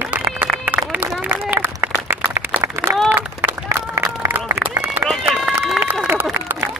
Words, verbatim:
Mori,頑張れ。